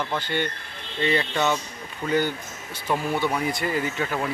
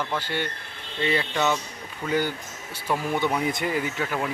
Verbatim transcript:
পাশে এই একটা ফুলের স্তম্ভ মতো বানিয়েছে, এদিকটা একটা বানিয়েছে।